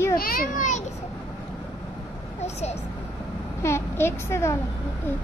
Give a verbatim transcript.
কি হচ্ছে হ্যাঁ এক্স এ দাও